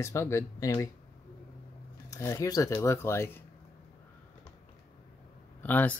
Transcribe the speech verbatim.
They smell good. Anyway, uh, here's what they look like. Honestly.